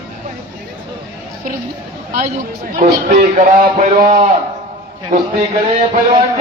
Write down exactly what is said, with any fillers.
कुस्ती करा पैलवान, कुस्ती करे पैलवान.